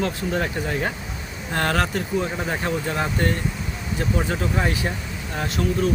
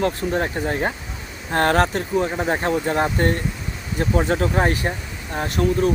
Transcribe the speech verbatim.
খুব সুন্দর একটা জায়গা। রাতের কুয়াকাটা দেখাবো, যে রাতে যে পর্যটকরা আইসা সমুদ্র